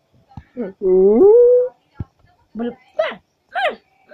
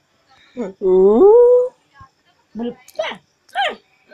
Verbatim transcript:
Belum.